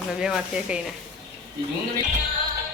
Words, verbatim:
બેમાંથી કહીને